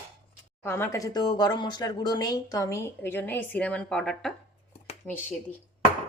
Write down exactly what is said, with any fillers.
তো আমার কাছে তো গরম মশলার গুঁড়ো নেই, তো আমি ওই জন্য এই সিনামন পাউডারটা মিশিয়ে দিই।